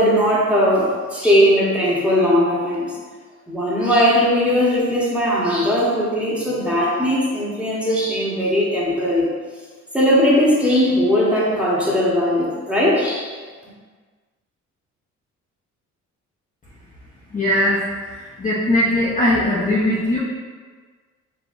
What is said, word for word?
did not uh, stay in the trend for longer times. One viral video is replaced by another quickly, so that makes influencers seem very temporary. Celebrities still hold that cultural value, right? Yes, definitely, I agree with you.